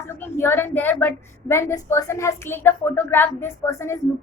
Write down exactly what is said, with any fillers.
looking here and there, but when this person has clicked the photograph, this person is looking